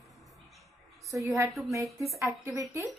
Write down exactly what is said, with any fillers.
So you have to make this activity